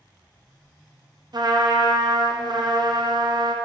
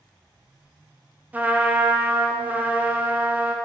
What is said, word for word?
(no speech)